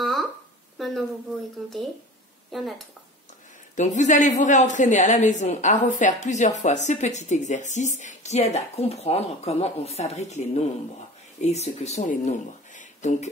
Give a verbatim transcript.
un. Maintenant, vous pouvez compter. Il y en a trois. Donc, vous allez vous réentraîner à la maison à refaire plusieurs fois ce petit exercice qui aide à comprendre comment on fabrique les nombres et ce que sont les nombres. Donc,